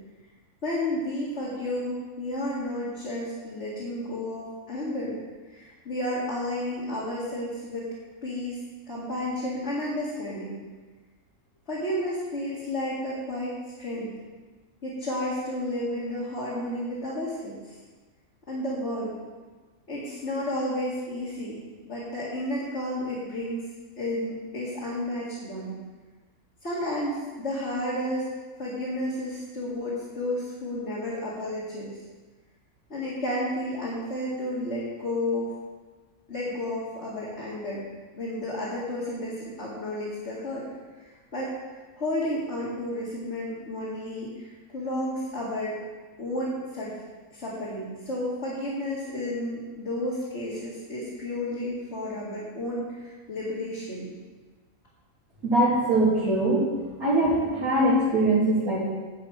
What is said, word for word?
When we forgive, we are not just letting go of anger, we are aligning ourselves with peace, compassion, and understanding. Forgiveness feels like a quiet strength, a choice to live in a harmony with ourselves and the world. It's not always easy, but the inner calm it brings in is unmatched one. Sometimes the hardest forgiveness is towards those who never apologize, and it can feel unfair to let go of, let go of our anger when the other person doesn't acknowledge the hurt. But holding on to resentment only prolongs our own suf- suffering. So forgiveness in those cases is purely for our own liberation. That's so true. I have had experiences like